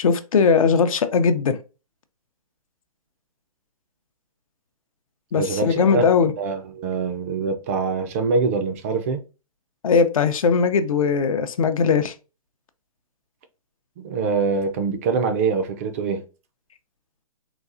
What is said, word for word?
شفت اشغال شقة جدا. بس أشغال جامد شقة قوي. ده ده بتاع هشام ماجد ولا مش عارف ايه. هي بتاع هشام ماجد واسماء جلال. آه كان بيتكلم عن ايه او فكرته ايه؟